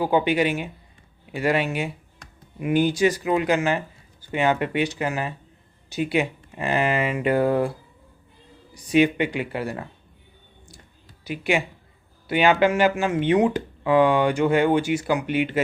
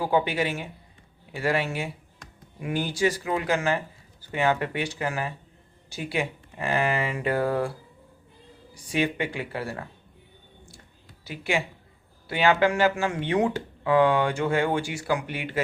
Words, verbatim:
को कॉपी करेंगे, इधर आएंगे, नीचे स्क्रॉल करना है, इसको यहाँ पे पेस्ट करना है, ठीक है, एंड सेव पे क्लिक कर देना, ठीक है। तो यहाँ पे हमने अपना म्यूट जो है वो चीज़ कंप्लीट कर